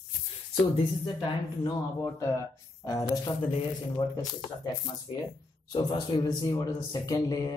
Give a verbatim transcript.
So this is the time to know about uh, uh, rest of the layers in vertical section of the atmosphere. So first we will see what is the second layer.